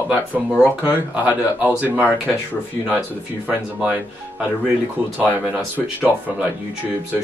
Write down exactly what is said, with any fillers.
Back from Morocco, I had a, I was in Marrakesh for a few nights with a few friends of mine. I had a really cool time and I switched off from like YouTube, social